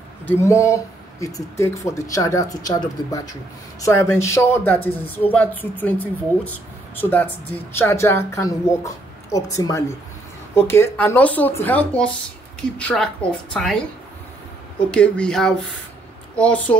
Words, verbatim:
the more it will take for the charger to charge up the battery. So I have ensured that it is over two hundred twenty volts so that the charger can work optimally. Okay, and also to help us keep track of time, okay, we have also